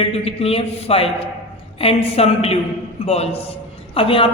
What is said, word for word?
To कितनी है five and some blue balls. अब यहाँ